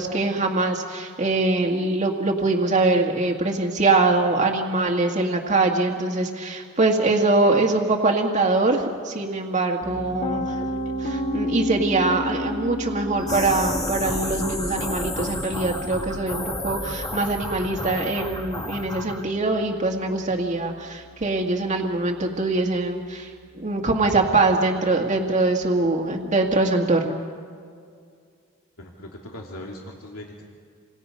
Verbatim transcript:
que jamás eh, lo, lo pudimos haber eh, presenciado, animales en la calle, entonces pues eso es un poco alentador, sin embargo, y sería mucho mejor para, para los mismos animalitos. En realidad creo que soy un poco más animalista en, en ese sentido, y pues me gustaría que ellos en algún momento tuviesen como esa paz dentro, dentro, de, su, dentro de su entorno. Bueno, creo que toca saber cuántos vienen.